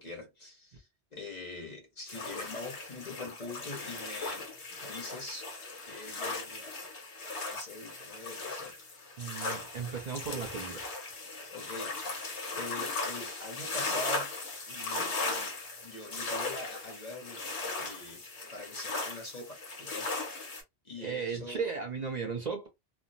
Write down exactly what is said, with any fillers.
quiera. Eh, si quieres, vamos punto por punto y me dices eh, hacer el mm, empecemos por la comida. Ok. Eh, el año pasado yo, yo te voy a ayudar eh, para que se haga una sopa. ¿Okay? Y eh, eso... Che, a mí no me dieron sopa.